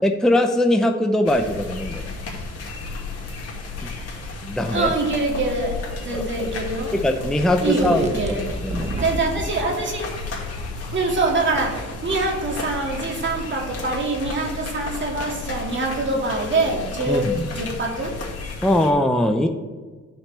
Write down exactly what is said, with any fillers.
え、プラスにひゃくドバイとかでもいいんだよ。ダメ？うん、いけるいける。全然いけるよ。てかにひゃくサウンドとかでも。全然私、私、でもそう、だからにひゃくさん、いちサンタとパリ、にひゃくさんセバスチャン、にひゃくドバイでじゅうぱく。ああ、いい。